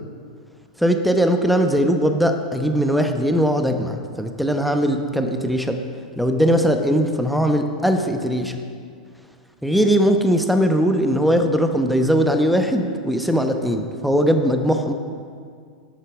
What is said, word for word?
فبالتالي انا ممكن اعمل زي لوب وابدا اجيب من واحد لان واقعد اجمع. فبالتالي انا هعمل كام اتريشن؟ لو اداني مثلا ان فانا هعمل ألف اتريشن. غيري ممكن يستعمل رول ان هو ياخد الرقم ده يزود عليه واحد ويقسمه على اتنين، فهو جاب مجموعهم